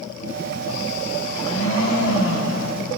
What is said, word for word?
(no speech)